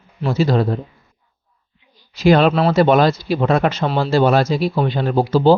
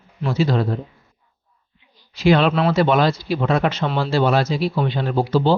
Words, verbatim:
নথি ধরে ধরে। সেই হলফনামাতে বলা হয়েছে কি, ভোটার কার্ড সম্বন্ধে বলা হয়েছে কি, কমিশনের বক্তব্য